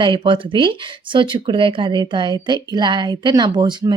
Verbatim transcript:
అయిపోతుంది. సో చిక్కుడుకాయ కర్రీతో అయితే ఇలా అయితే నా భోజనం